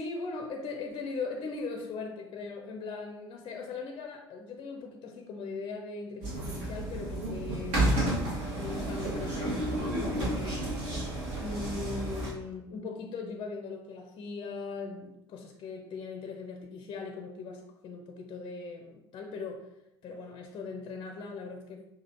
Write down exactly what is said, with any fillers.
Sí, bueno, he, te, he, tenido, he tenido suerte, creo, en plan, no sé, o sea, la única, yo tenía un poquito así como de idea de inteligencia artificial, pero porque... Um, un poquito yo iba viendo lo que hacía, cosas que tenían inteligencia artificial y como que ibas cogiendo un poquito de tal, pero, pero bueno, esto de entrenarla, la verdad es que